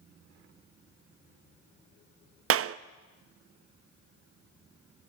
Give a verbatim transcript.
(no speech)